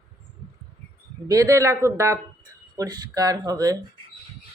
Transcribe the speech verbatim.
বেঁধে রাখো, দাঁত পরিষ্কার হবে।